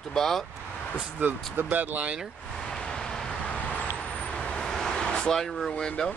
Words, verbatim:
About this is the the bed liner, sliding rear window.